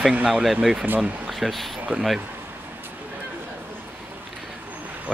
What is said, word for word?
I think now they're moving on because there's got no